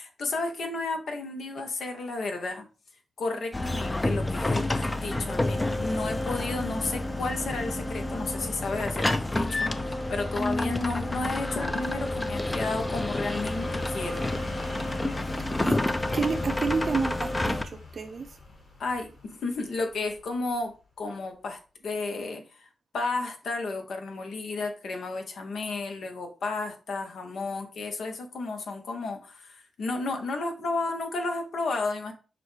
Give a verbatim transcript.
Tú sabes que no he aprendido a hacer, la verdad, correctamente lo que es el pasticho, amiga. No he podido, no sé cuál será el secreto, no sé si sabes hacer pasticho, pero todavía no, no he hecho el primero que me ha quedado como realmente quiero. ¿Qué le- ¿A qué le llaman pasticho ustedes? Ay, lo que es como, como pas- eh, pasta, luego carne molida, crema bechamel, luego pasta, jamón, queso, esos como son como, no, no, no los he probado, nunca los he probado,